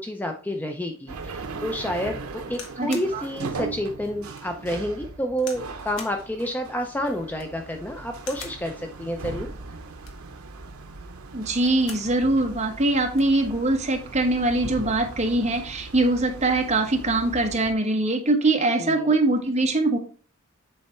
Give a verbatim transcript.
चीज़ आपके रहेगी। तो शायद वो एक अरे वाह! थोड़ी-सी सचेतन आप रहेंगी, तो वो काम आपके लिए शायद आसान हो जाएगा करना। आप कोशिश कर सकती हैं ज़रूर। जी, ज़रूर। वाक़ई आपने ये गोल सेट करने वाली जो बात कही है, ये हो सकता है काफ़ी काम कर जाए मेरे लिए क्योंकि ऐसा कोई जी। मोटिवेशन हो